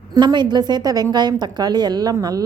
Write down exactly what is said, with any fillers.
நம்ம இதில் சேர்த்த வெங்காயம் தக்காளி எல்லாம் நல்லா